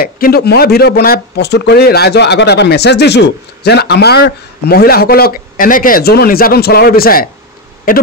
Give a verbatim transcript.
কিন্তু মই ভিডিঅ' বনাই প্ৰস্তুত কৰি ৰাইজৰ আগত এটা মেছেজ দিছোঁ যেন আমাৰ মহিলাসকলক এনেকৈ যৌন নিৰ্যাতন চলাব বিচাৰে